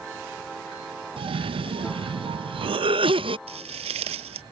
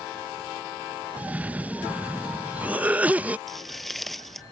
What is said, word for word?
(no speech)